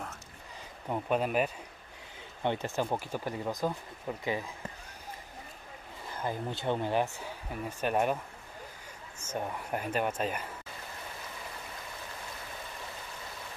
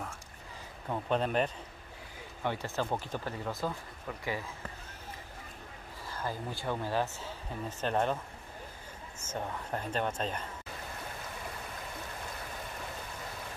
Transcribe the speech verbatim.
Como pueden ver, ahorita está un poquito peligroso porque hay mucha humedad en este lado, so, la gente batalla.